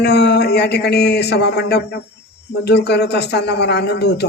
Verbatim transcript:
या ठिकाणी सभामंडप मंजूर करत असताना मला आनंद होतो.